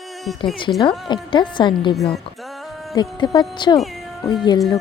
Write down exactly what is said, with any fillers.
এটা ছিল একটা সানডে ব্লগ। দেখতে পাচ্ছ ওই ইয়েলো